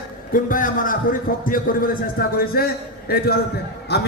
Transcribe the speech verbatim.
কোনোবাই আমাৰ আখৰি সক্ৰিয় কৰিবলৈ চেষ্টা কৰিছে এইটো আৰু আমি